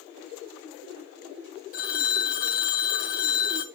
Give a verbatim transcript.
(no speech)